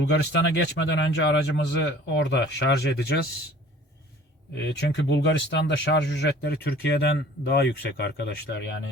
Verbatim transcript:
Bulgaristan'a geçmeden önce aracımızı orada şarj edeceğiz. Çünkü Bulgaristan'da şarj ücretleri Türkiye'den daha yüksek arkadaşlar. Yani